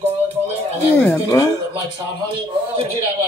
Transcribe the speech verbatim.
garlic on there, and then yeah, finish it with like hot honey.